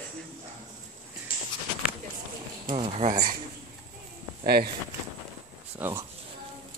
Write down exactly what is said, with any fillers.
All right. Hey, so